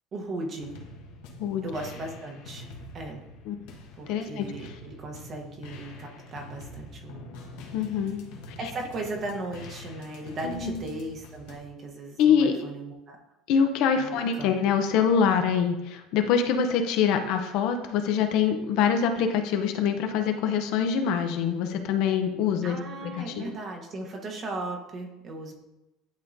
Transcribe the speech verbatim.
O rude. Eu Rude. gosto bastante. É, Hum, porque interessante. ele consegue captar bastante o Uhum. essa coisa da noite, né, ele dá Uhum. nitidez também, que às vezes o E iPhone não dá. e o que o iPhone tem, né, o celular aí, depois que você tira a foto, você já tem vários aplicativos também pra fazer correções de imagem. Você também usa esse Ah, é aplicativo? verdade, tem o Photoshop, eu uso